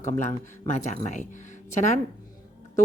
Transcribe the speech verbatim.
กำลังมาจากไหนฉะนั้น